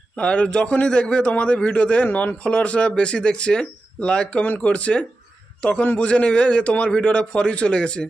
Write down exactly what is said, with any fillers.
আর যখনই দেখবে তোমাদের ভিডিওতে নন ফলোয়ার্সরা বেশি দেখছে, লাইক কমেন্ট করছে, তখন বুঝে নেবে যে তোমার ভিডিওটা ফরই চলে গেছে।